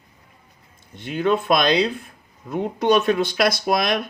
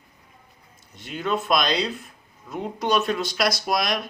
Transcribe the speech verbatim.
zero five root two और फिर उसका स्क्वायर